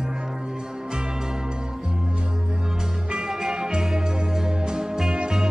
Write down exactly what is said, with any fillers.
(no speech)